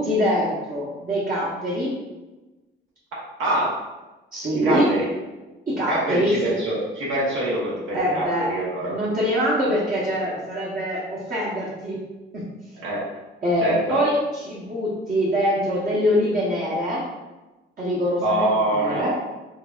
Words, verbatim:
dentro dei capperi. Ah, sì, i capperi. I capperi, ci, sì. penso, ci penso io per, per eh, i capperi, allora. Non te li mando perché cioè, sarebbe offenderti. Eh, eh, certo. Poi ci butti dentro delle olive nere, rigorosamente oh, nere. No.